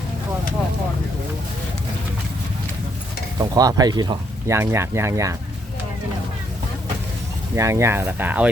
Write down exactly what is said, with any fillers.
ต้องขออภัยพี่น้องยางหยากยางหยากยางหยากแล้วก็เอา